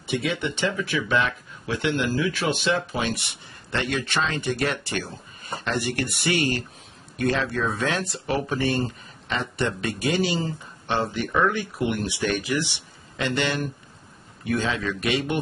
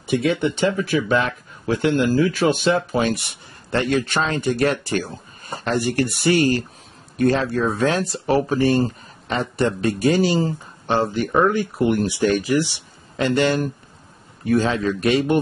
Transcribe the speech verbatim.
to get the temperature back within the neutral set points that you're trying to get to. As you can see, you have your vents opening at the beginning of the early cooling stages, and then you have your gable